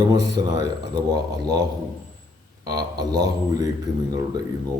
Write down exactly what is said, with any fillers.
ഉടമസ്ഥനായ അഥവാ അള്ളാഹു ആ അള്ളാഹുവിലേക്ക് നിങ്ങളുടെ ഈ